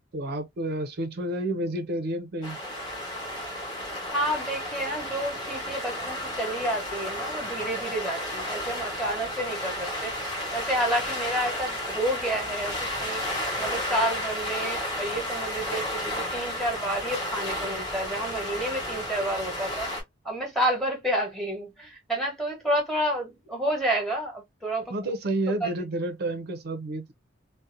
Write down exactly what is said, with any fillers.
तो आप स्विच हो जाइए वेजिटेरियन पे ही। हाँ देखिए ना, जो चीजें बचपन से चली आती है ना वो धीरे धीरे जाती है, ऐसे हम अचानक से नहीं कर सकते। वैसे हालांकि मेरा ऐसा हो गया है अभी कि मतलब साल भर में ये समझ लीजिए कि जैसे तीन चार बार ही खाने को मिलता है, जहाँ महीने में तीन चार बार होता था अब मैं साल भर पे आ गई हूँ। है ना, तो ये थोड़ा थोड़ा हो जाएगा, अब थोड़ा हाँ बहुत तो सही कोशिश तो है, कर। धीरे धीरे टाइम के साथ बीत